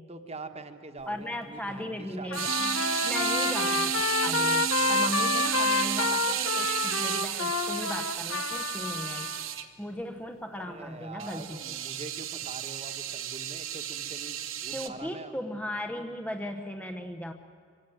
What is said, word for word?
तो क्या पहन के जाओगे? और मैं अब शादी में भी नहीं नहीं जाऊंगी शादी में। और मम्मी से ना और मम्मी पापा से मेरी बहन से भी बात करना कि क्यों नहीं आई। मुझे फोन पकड़ा मत देना गलती से। मुझे क्यों फंसा रहे हो आप चंगुल में? तो तुमसे नहीं, क्योंकि तुम्हारी ही वजह से मैं नहीं जाऊँ।